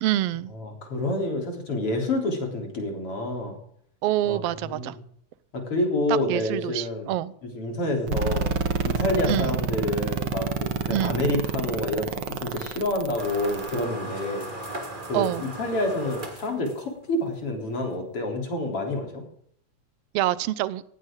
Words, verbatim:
음. 아, 그러네요. 살짝 좀 예술 도시 같은 느낌이구나. 오, 맞아, 아, 맞아. 아, 딱 그리고 내가 예술 도시. 요즘, 어. 요즘 인터넷에서 이탈리아 음. 사람들은 막그 음. 아메리카노 막 이런 커피 진짜 싫어한다고 들었는데, 그 어. 이탈리아에서는 사람들 커피 마시는 문화는 어때? 엄청 많이 마셔? 야, 진짜